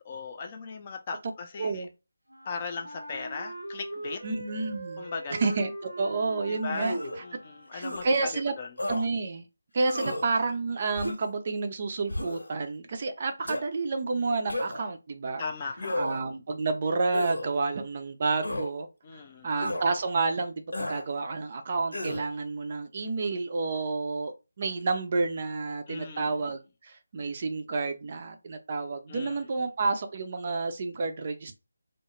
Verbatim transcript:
O alam mo na yung mga tao kasi Totoo. para lang sa pera, clickbait Mm. kumbaga. Totoo, 'Di yun ba? nga. At Mm, anong kaya masasabi mo sila dun? ano, eh, kaya sila parang, um, kabuting nagsusulputan kasi apakadali lang gumawa ng account, 'di ba? Tama ka. Um, 'pag nabura gawa lang ng bago. Mm. Ah, kaso nga lang 'di ba 'pag gagawa ka ng account kailangan mo ng email o may number na Mm. tinatawag, may SIM card na tinatawag. Dun naman Mm. pumapasok yung mga SIM card regis